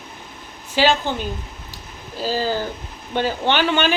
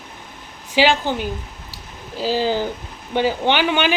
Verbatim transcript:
সেরকমই মানে ওয়ান মানে